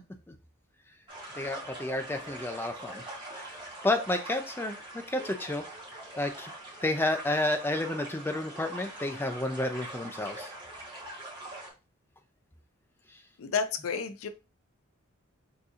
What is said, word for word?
They are, but they are definitely a lot of fun. But my cats are my cats are chill. Like they have, uh, I live in a two bedroom apartment. They have one bedroom for themselves. That's great. You